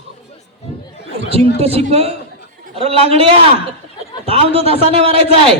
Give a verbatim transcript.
चिंत शिक. अरे लागड्या थांब, तो तसा नाही मारायचा आहे.